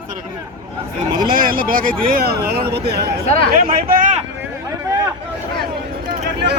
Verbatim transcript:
ಮೊದಲೇ ಎಲ್ಲ ಬೆಳಗೈತಿ